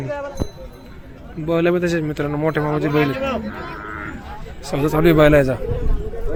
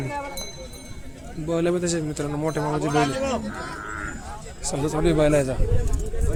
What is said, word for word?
बैल बी तसेच मित्रांनो, मोठ्या मामाची बैल सगळं चालू आहे बैलायचा.